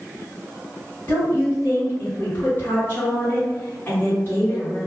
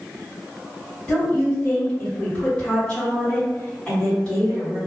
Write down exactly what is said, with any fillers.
Don't you think if we put Top Chum on it and then gave it a little